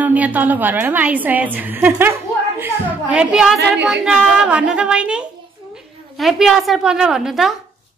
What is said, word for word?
तल घरबाट पनि आइसकेछ। ह्यापी असार पन्ध्र भन्नु त बहिनी, ह्यापी असार पन्ध्र भन्नु त।